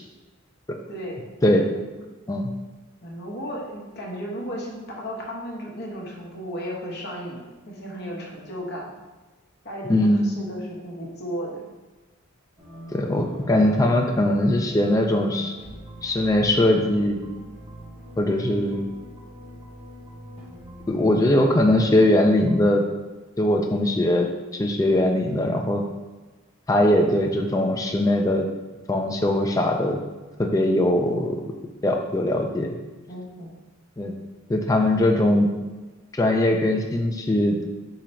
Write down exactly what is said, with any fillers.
对。对，嗯，嗯，不过感觉如果是达到他们这那种程度，我也会上瘾，那些很有成就感，家里的东西嗯，都是自己做的。对，我感觉他们可能是学那种室室内设计，或者是我觉得有可能学园林的，就我同学是学园林的，然后他也对这种室内的装修啥的特别有了有了解。嗯，对，对他们这种专业跟兴趣